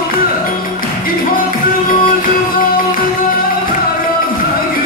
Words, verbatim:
(no speech)